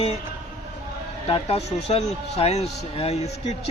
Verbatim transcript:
Tata social science इन्स्टिट्यूटचे